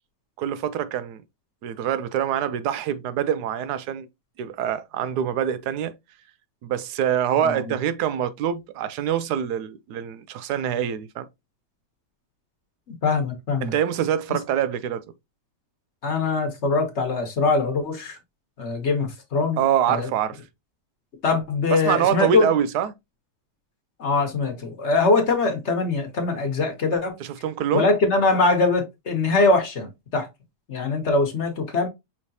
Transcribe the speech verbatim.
كل فترة كان بيتغير بطريقة معينة، بيضحي بمبادئ معينة عشان يبقى عنده مبادئ تانية. بس آه، هو مم. التغيير كان مطلوب عشان يوصل لل- للشخصية النهائية دي، فاهم؟ فاهمك انت ايه فاهمك. مسلسلات اتفرجت عليها قبل كده طب؟ انا اتفرجت على صراع العروش، جيم اوف ثرون. اه عارفه عارفه. طب بسمع ان آه، هو طويل سمعته؟ قوي، صح؟ اه سمعته. آه، هو تمن تمانية تمن اجزاء كده. انت شفتهم كلهم؟ ولكن انا ما عجبت النهايه، وحشه بتاعته. يعني انت لو سمعته كام